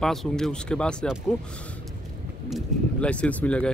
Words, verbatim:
पास होंगे उसके बाद से आपको लाइसेंस मिलेगा।